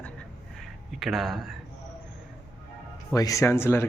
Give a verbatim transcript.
ఇక్కడ vice chancellor